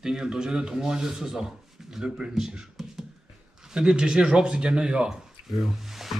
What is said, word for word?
등에 도저히 동화하셔서 늦을 뻔했어. 근데 제시 롭스 있잖아요. 왜요?